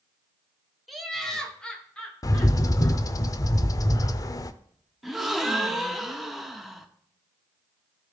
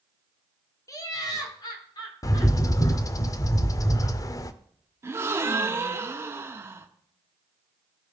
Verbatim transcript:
(no speech)